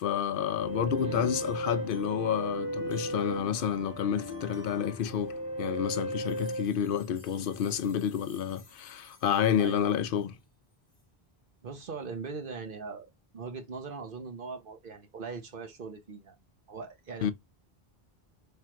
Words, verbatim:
فبرضه كنت عايز اسال حد اللي هو طب قشطه، انا مثلا لو كملت في التراك ده الاقي فيه شغل؟ يعني مثلا في شركات كتير دلوقتي بتوظف ناس امبيدد، ولا اعاني اللي انا الاقي شغل؟ بص، هو الامبيدد يعني من وجهة نظري انا اظن ان هو مو- يعني قليل شويه الشغل فيه. يعني هو يعني